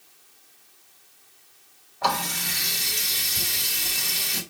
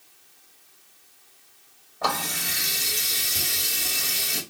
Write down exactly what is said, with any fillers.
(no speech)